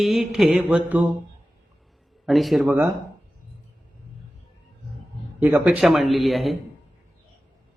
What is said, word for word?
ठेवतो. आणि शेर बघा, एक अपेक्षा मांडलेली आहे.